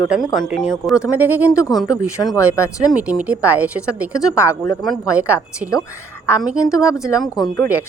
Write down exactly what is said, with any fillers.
ওটা আমি কন্টিনিউ করি। প্রথমে দেখে কিন্তু ঘন্টু ভীষণ ভয় পাচ্ছিল, মিটি মিটি পায়ে এসেছে। দেখেছো পাগুলো কেমন ভয়ে কাঁপছিল। আমি কিন্তু ভাবছিলাম ঘন্টুর রিয়াকশন